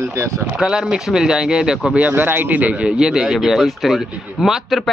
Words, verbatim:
मिलते हैं sir, colour mix मिल जाएंगे। देखो भैया वैरायटी देखिए, ये देखिए भैया इस तरीके मात्र